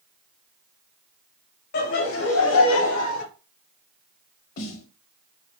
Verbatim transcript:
(no speech)